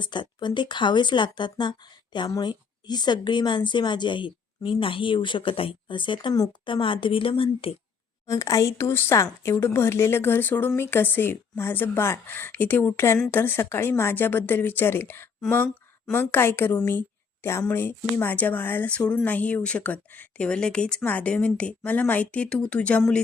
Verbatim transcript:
असतात, पण ते खावेच लागतात ना, त्यामुळे ही सगळी माणसे माझी आहेत, मी नाही येऊ शकत आई, असे आता मुक्ता माधवीला म्हणते. मग आई तू सांग, एवढं भरलेलं घर सोडून मी कसे येऊ? माझं बाळ इथे उठल्यानंतर सकाळी माझ्याबद्दल विचारेल, मग मग काय करू मी? त्यामुळे मी माझ्या बाळाला सोडून नाही येऊ शकत. तेव्हा लगेच माधवी म्हणते, मला माहिती आहे तू तुझ्या मुली